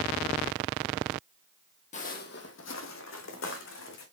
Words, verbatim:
(no speech)